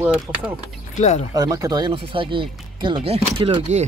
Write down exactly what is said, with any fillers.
Del pasado. Claro. Además que todavía no se sabe qué, qué es lo que es. ¿Qué es lo que es?